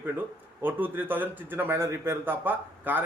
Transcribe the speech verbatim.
చెప్పిండు. ఓ two three thousand చిన్న చిన్న మైనర్ రిపేర్ తప్ప కార్